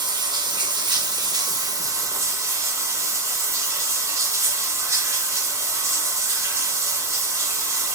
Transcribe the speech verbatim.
(no speech)